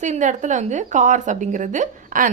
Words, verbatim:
so இந்த இடத்துல வந்து கார்ஸ் அப்படிங்கிறது